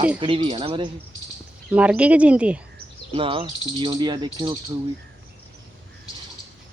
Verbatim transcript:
ਆਕੜੀ ਵੀ ਆ ਨਾ ਮੇਰੇ ਮਰ ਗਈ ਕਿ ਜਿੰਦੀ ਨਾ ਜਿਉਂਦੀ ਆ ਦੇਖੇ ਉੱਠੂਗੀ